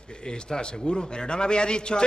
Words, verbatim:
¿Estás seguro? Pero no me había dicho...